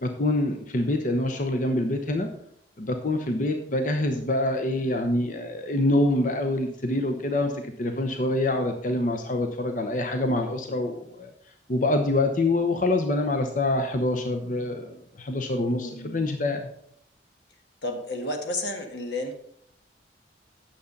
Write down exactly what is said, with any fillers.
باكون في البيت لإن هو الشغل جنب البيت هنا، باكون في البيت باجهّز بقى إيه، يعني آآ النوم بقى والسرير وكده وأمسك التليفون شوية، أقعد أتكلّم مع أصحابي، أتفرّج على أي حاجة مع الأسرة و وباقضّي وقتي و وخلاص بانام على الساعة حداشر، حداشر ونص في الrange ده يعني. طَب الوقت مثلًا اللي أن